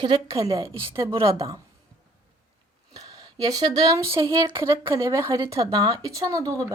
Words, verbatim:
Kırıkkale işte burada. Yaşadığım şehir Kırıkkale ve haritada İç Anadolu